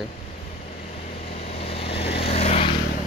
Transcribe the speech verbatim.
है।